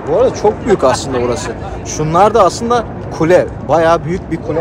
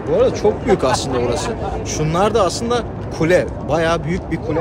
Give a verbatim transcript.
Bu arada çok büyük aslında burası. Şunlar da aslında kule. Bayağı büyük bir kule.